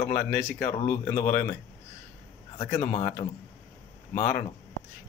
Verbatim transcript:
നമ്മൾ അന്വേഷിക്കാറുള്ളൂ എന്ന് പറയുന്നത്. അതൊക്കെ ഒന്ന് മാറ്റണം, മാറണം.